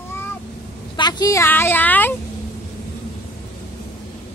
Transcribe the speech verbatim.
পাখি আয় আয়।